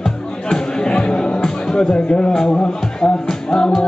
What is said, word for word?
ก็จะเกิดเรา